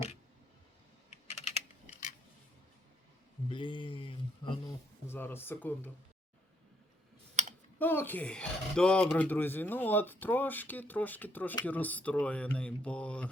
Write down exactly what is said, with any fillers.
Блін, а ну, зараз, секунду. Окей, добре, друзі. Ну от трошки, трошки, трошки розстроєний, бо